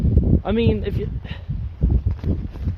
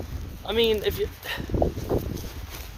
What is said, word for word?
I mean, if you,